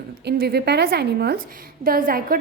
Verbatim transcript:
in viviparous animals, the zygote